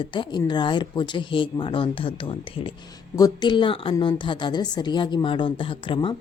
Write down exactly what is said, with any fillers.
ಇನ್ನು ರಾಯರ ಪೂಜೆ ಹೇಗೆ ಮಾಡುವಂತಹದ್ದು ಅಂತ ಹೇಳಿ ಗೊತ್ತಿಲ್ಲ ಅನ್ನೋಂಥದ್ದಾದರೆ ಸರಿಯಾಗಿ ಮಾಡುವಂತಹ ಕ್ರಮ